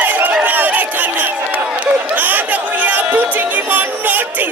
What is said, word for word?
And we are putting him on notice.